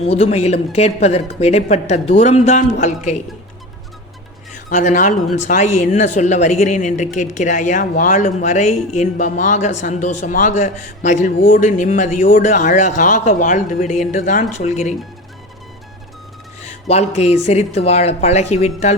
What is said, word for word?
முதுமையிலும் கேட்பதற்கும் இடைப்பட்ட தூரம்தான் வாழ்க்கை. அதனால் உன் சாய் என்ன சொல்ல வருகிறேன் என்று கேட்கிறாயா? வாழும் வரை இன்பமாக சந்தோஷமாக மகிழ்வோடு நிம்மதியோடு அழகாக வாழ்ந்துவிடு என்று தான் சொல்கிறேன். வாழ்க்கையை சிரித்து வாழ பழகிவிட்டால்